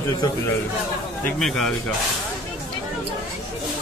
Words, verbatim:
Çok güzeldi. Ekmek harika.